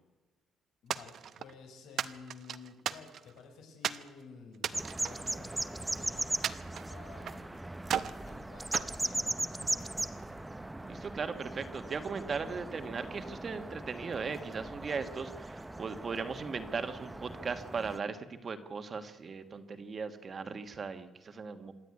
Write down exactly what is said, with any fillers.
Vale, pues eh, ¿te parece si... Listo, claro, perfecto. Te iba a comentar antes de terminar que esto esté entretenido, ¿eh? Quizás un día de estos podríamos inventarnos un podcast para hablar este tipo de cosas, eh, tonterías que dan risa y quizás en el